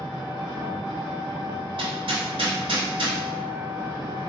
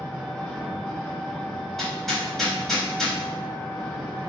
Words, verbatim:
(no speech)